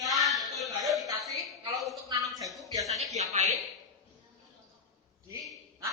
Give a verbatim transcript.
Betul, baru dikasih. Kalau untuk nanam jagung biasanya diapain? Di, hah?